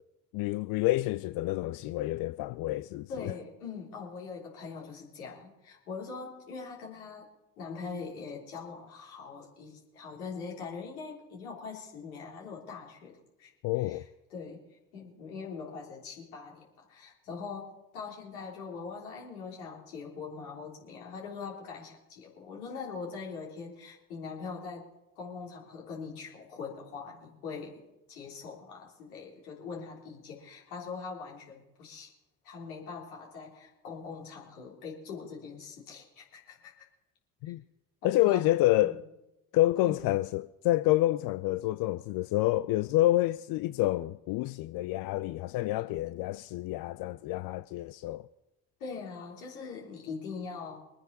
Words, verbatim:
relationship 的那种行为有点反胃，是不是？对，嗯，哦，我有一个朋友就是这样，我就说，因为她跟她男朋友也也交往好一好一段时间，感觉应该已经有快十年了，他是我大学同学。哦，对，因因为没有快十七八年吧，然后到现在就我问说，哎，你有想结婚吗，或者怎么样？他就说他不敢想结婚。我说那如果真的有一天你男朋友在公共场合跟你求婚的话，你会接受吗？之类的，就问他的意见。他说他完全不行，他没办法在公共场合被做这件事情。而且我也觉得，公共场合在公共场合做这种事的时候，有时候会是一种无形的压力，好像你要给人家施压，这样子让他接受。对啊，就是你一定要